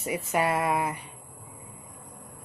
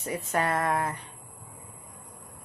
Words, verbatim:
It's a